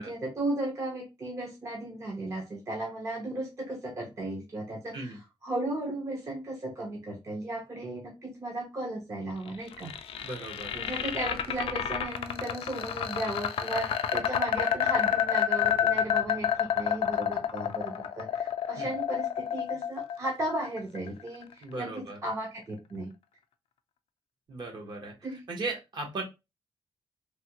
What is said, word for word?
की आता तो जर का व्यक्ती व्यसनाधीन झालेला असेल, त्याला मला दुरुस्त कसं करता येईल किंवा त्याचं हं. हळू-हळू व्यसन कसं कमी करता येईल, याकडे नक्कीच माझा कल असायला हवा, नाही का? बरोबर. म्हणजे असं त्या व्यक्तीला व्यसन आहे म्हणून त्याला सोडूनच द्यावं किंवा त्याच्या मागे आपण हात धुवून लागावं, की "नाही रे बाबा, हे ठीक नाही, हे बरोबर कर, बरोबर कर." हं. अशाने परिस्थिती कसं हाताबाहेर जाईल, ती नक्कीच बरोबर, आवाक्यात येत नाही. बरोबर आहे. तर म्हणजे आपण